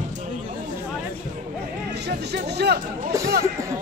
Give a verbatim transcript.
Dışarı dışarı dışarı dışarı.